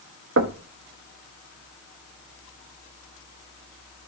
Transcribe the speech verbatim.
(no speech)